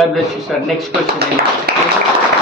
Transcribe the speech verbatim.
God bless you, sir. Next question.